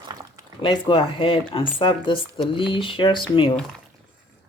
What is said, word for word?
let's go ahead and serve this delicious meal.